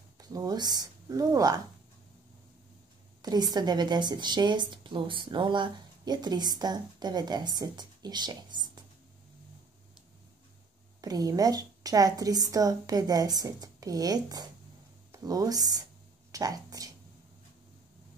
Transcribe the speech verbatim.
plus nula. tristo devedeset šest plus nula je trista devedeset šest. Primjer četiristo pedeset pet plus četiri.